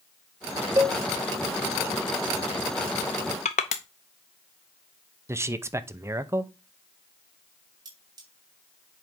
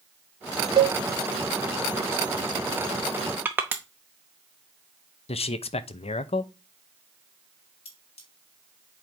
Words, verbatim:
Does she expect a miracle?